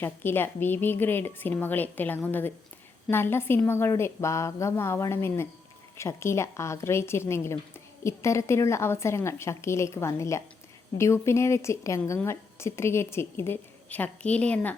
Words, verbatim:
Shakeela B B grade സിനിമകളിൽ തിളങ്ങുന്നത്. നല്ല സിനിമകളുടെ ഭാഗമാവണമെന്ന് ഷക്കീല ആഗ്രഹിച്ചിരുന്നെങ്കിലും ഇത്തരത്തിലുള്ള അവസരങ്ങൾ ഷക്കീലയ്ക്ക് വന്നില്ല. ഡ്യൂപ്പിനെ വെച്ച് രംഗങ്ങൾ ചിത്രീകരിച്ച് ഇത് ഷക്കീല എന്ന